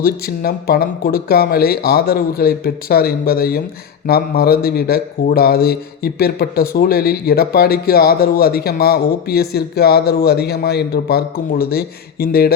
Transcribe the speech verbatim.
பொது சின்னம் பணம் கொடுக்காமலே ஆதரவுகளை பெற்றார் என்பதையும் நாம் மறந்துவிடக் கூடாது. இப்பேற்பட்ட சூழலில் எடப்பாடிக்கு ஆதரவு அதிகமா, ஓபிஎஸ்ஸிற்கு ஆதரவு அதிகமா என்று பார்க்கும் பொழுது இந்த இட